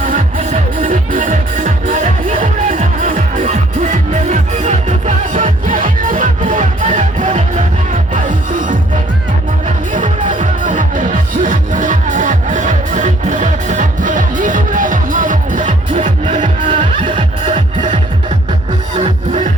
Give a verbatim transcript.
(no speech)